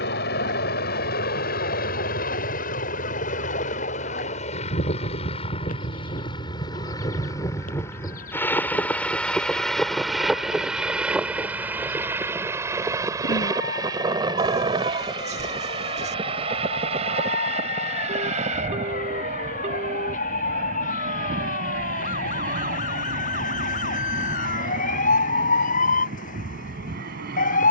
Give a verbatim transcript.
(no speech)